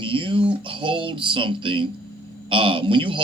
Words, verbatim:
you hold something, uh, when you hold